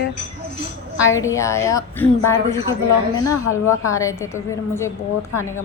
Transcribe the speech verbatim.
idea आया, भारती जी के blog में ना हलवा खा रहे थे, तो फिर मुझे बहुत खाने का